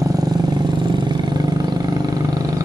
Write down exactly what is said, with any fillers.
(no speech)